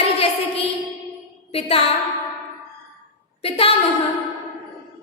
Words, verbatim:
जैसे कि पिता, पितामह,